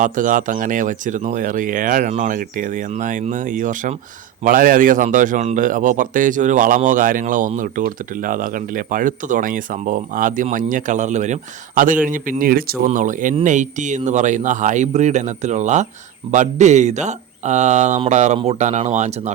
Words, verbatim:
കാത്ത് കാത്ത് അങ്ങനെ വച്ചിരുന്നു. ഏറെ ഏഴെണ്ണമാണ് കിട്ടിയത്. എന്നാൽ ഇന്ന് ഈ വർഷം വളരെയധികം സന്തോഷമുണ്ട്. അപ്പോൾ പ്രത്യേകിച്ച് ഒരു വളമോ കാര്യങ്ങളോ ഒന്നും ഇട്ട് കൊടുത്തിട്ടില്ല. അതാ കണ്ടില്ലേ, പഴുത്ത് തുടങ്ങിയ സംഭവം. ആദ്യം മഞ്ഞ കളറിൽ വരും, അത് കഴിഞ്ഞ് പിന്നീട് ചുവന്നോളൂ. എൻ എയ്റ്റി എന്ന് പറയുന്ന ഹൈബ്രിഡ് ഇനത്തിലുള്ള ബഡ് ചെയ്ത നമ്മുടെ റംബൂട്ടാനാണ് വാങ്ങിച്ചത്.